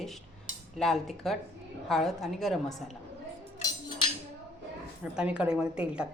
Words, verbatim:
Paste, लाल तिखट, हळद आणि गरम मसाला. आता मी कढईमध्ये तेल टाकते.